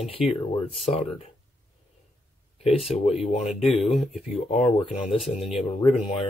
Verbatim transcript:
and here where it's soldered. Okay, so what you want to do, if you are working on this and then you have a ribbon wire